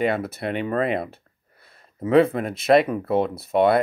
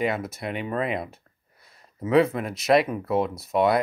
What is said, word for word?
down to turn him round. The movement had shaken Gordon's fire,